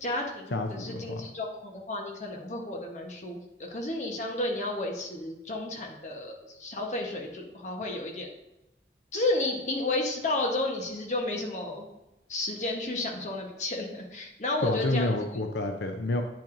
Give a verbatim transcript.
家庭或者是家族的话，经济状况的话，你可能会活得蛮舒服的。可是你相对你要维持中产的消费水准的话，会有一点，就是你你维持到了之后，你其实就没什么时间去享受那笔钱了。然后对啊，我觉得这样子。就没有 work life balance，没有